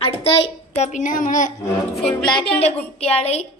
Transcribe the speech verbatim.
അടുത്ത പിന്നെ നമ്മള് ഫുൾ ബ്ലാക്കിന്റെ കുട്ടിയാള്